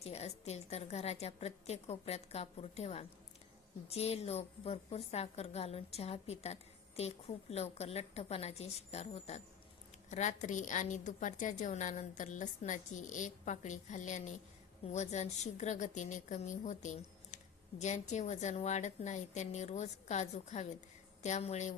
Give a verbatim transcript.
असतील तर घराच्या प्रत्येक कोपऱ्यात कापूर ठेवा. जे लोक भरपूर साखर घालून चहा पितात ते खूप लवकर लठ्ठपणाचे शिकार होतात. रात्री आणि दुपारच्या जेवणानंतर लसणाची एक पाकळी खाल्ल्याने वजन शीघ्र गतीने कमी होते. ज्यांचे वजन वाढत नाही त्यांनी रोज काजू खावेत, त्यामुळे